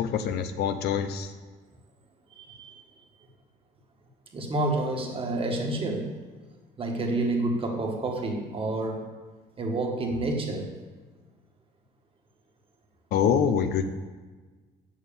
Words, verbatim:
Focus on the small joys. Small joys are essential, like a really good cup of coffee or a walk in nature. Oh, we good.